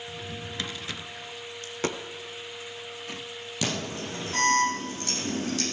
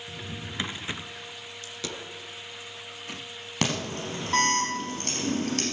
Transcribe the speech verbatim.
(no speech)